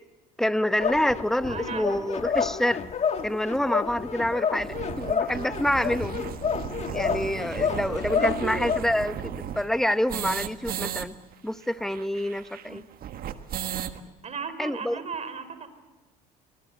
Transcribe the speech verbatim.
كان غناها كورال اسمه روح الشرق، كانوا غنوها مع بعض كده، عملوا حاجة بحب اسمعها منهم. يعني لو لو انت هتسمعي حاجة كده تتفرجي عليهم على اليوتيوب مثلا، بص في عينينا مش عارفة ايه. انا عارفه حلو انا برضه. عارفاها انا عارفاها